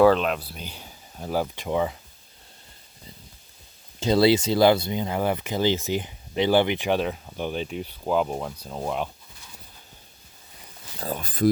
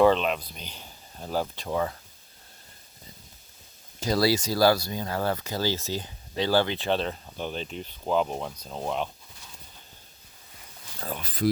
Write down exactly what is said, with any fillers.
Tor loves me. I love Tor. Khaleesi loves me and I love Khaleesi. They love each other, although they do squabble once in a while. Oh, food.